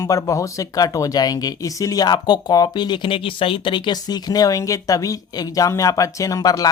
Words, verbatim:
Number बहुत से cut हो जाएंगे। इसीलिए आपको कॉपी लिखने की सही तरीके सीखने होंगे, तभी एग्जाम में आप अच्छे नंबर ला